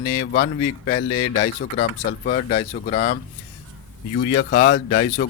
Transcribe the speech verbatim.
ने one week पहले ढाई सौ ग्राम सल्फर, ढाई सौ ग्राम यूरिया खाद, ढाई सौ